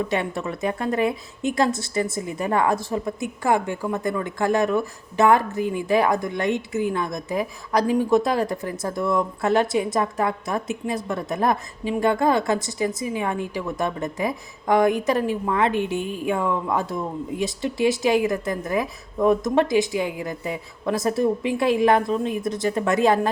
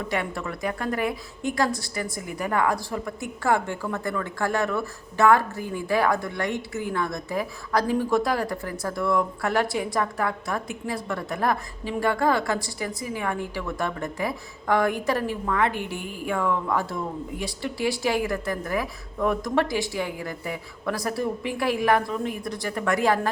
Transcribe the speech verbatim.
Time ತೊಗೊಳುತ್ತೆ, ಯಾಕಂದರೆ ಈ ಕನ್ಸಿಸ್ಟೆನ್ಸಿಲಿದೆಯಲ್ಲ ಅದು ಸ್ವಲ್ಪ ತಿಕ್ಕಾಗಬೇಕು. ಮತ್ತು ನೋಡಿ ಕಲರು ಡಾರ್ಕ್ ಗ್ರೀನ್ ಇದೆ, ಅದು ಲೈಟ್ ಗ್ರೀನ್ ಆಗುತ್ತೆ. ಅದು ನಿಮಗೆ ಗೊತ್ತಾಗುತ್ತೆ ಫ್ರೆಂಡ್ಸ್, ಅದು ಕಲರ್ ಚೇಂಜ್ ಆಗ್ತಾ ಆಗ್ತಾ ತಿಕ್ನೆಸ್ ಬರುತ್ತಲ್ಲ ನಿಮ್ಗಾಗ ಕನ್ಸಿಸ್ಟೆನ್ಸಿ ನೀಟಾಗಿ ಗೊತ್ತಾಗ್ಬಿಡುತ್ತೆ. ಈ ಥರ ನೀವು ಮಾಡಿಡಿ, ಅದು ಎಷ್ಟು ಟೇಸ್ಟಿಯಾಗಿರುತ್ತೆ ಅಂದರೆ ತುಂಬ ಟೇಸ್ಟಿಯಾಗಿರುತ್ತೆ. ಒಂದೊಂದ್ಸತಿ ಉಪ್ಪಿನಕಾಯಿ ಇಲ್ಲ ಅಂದ್ರೂ ಇದ್ರ ಜೊತೆ ಬರೀ ಅನ್ನ